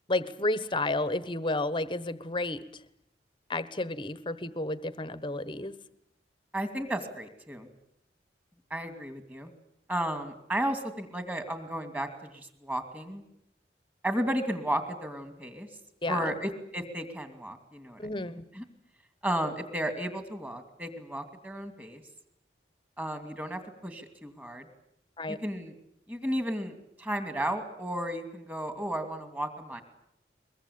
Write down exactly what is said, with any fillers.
like freestyle, if you will, like is a great activity for people with different abilities. I think that's great too. I agree with you. Um, I also think, like, I, I'm going back to just walking. Everybody can walk at their own pace, yeah. or if, if they can walk, you know what mm-hmm. I mean. um, if they're able to walk, they can walk at their own pace. Um, you don't have to push it too hard. Right. You can you can even time it out, or you can go, oh, I want to walk a mile.